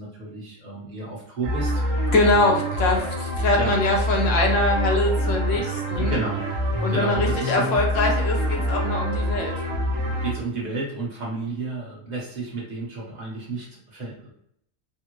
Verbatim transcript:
Natürlich, ähm, eher auf Tour bist. Genau, da fährt Ja. man ja von einer Halle zur nächsten. Genau. Und wenn Genau, man das richtig ist so erfolgreich ist, geht's auch mal um die Welt. Geht's um die Welt und Familie lässt sich mit dem Job eigentlich nicht ver